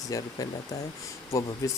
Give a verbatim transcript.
हज़ार रुपये लेता है वो भविष्य